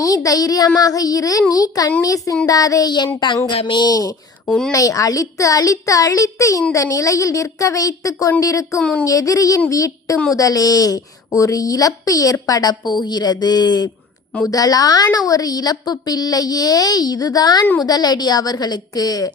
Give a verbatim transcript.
நீ தைரியமாக இரு, நீ கண்ணீர் சிந்தாதே என் தங்கமே. உன்னை அழித்து அழித்து அழித்து இந்த நிலையில் நிற்க வைத்து கொண்டிருக்கும் உன் எதிரியின் வீட்டு முதலே ஒரு இழப்பு ஏற்பட போகிறது. முதலான ஒரு இழப்பு பிள்ளையே, இதுதான் முதலடி அவர்களுக்கு.